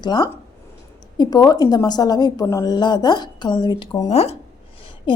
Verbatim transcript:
இப்போது இந்த மசாலாவை இப்போ நல்லா அதை கலந்து விட்டுக்கோங்க.